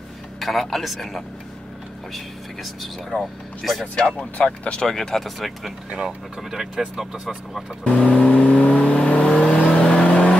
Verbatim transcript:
kann er alles ändern. Habe ich vergessen zu sagen. Genau. Speicherst die ab und zack, das Steuergerät hat das direkt drin. Genau. Dann können wir direkt testen, ob das was gebracht hat.